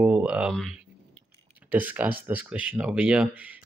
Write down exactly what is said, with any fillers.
will um, discuss this question over here.